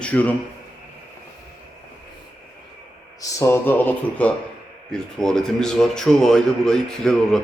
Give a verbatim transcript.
Geçiyorum. Sağda alaturka bir tuvaletimiz var. Çoğu aile burayı kiler olarak